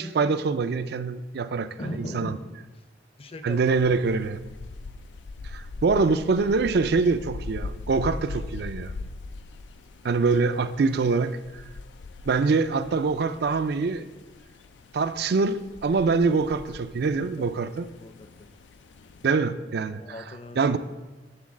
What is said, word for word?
hiç faydası olmadı. Yine kendim yaparak yani insan anlamıyor. Ben deneyerek öğreniyorum. Bu arada buz pateni demişler şey de çok iyi ya. Go kart da çok iyi ya. Hani böyle aktivite olarak. Bence hatta go kart daha mı iyi? Tartışılır ama bence go kart da çok iyi. Ne diyorsun go kart'a? Değil mi? Yani. Yani